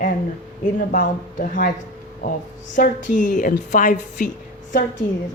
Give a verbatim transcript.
and in about the height of thirty and five feet, thirty